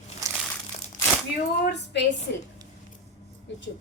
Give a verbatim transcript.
Pure space silk.